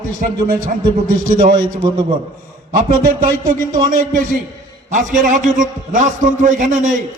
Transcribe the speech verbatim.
প্রতিষ্ঠার জন্য শান্তি প্রতিষ্ঠিত হয়েছে। বন্ধুগণ, আপনাদের দায়িত্ব কিন্তু অনেক বেশি। আজকে রাজতন্ত্র এখানে নেই।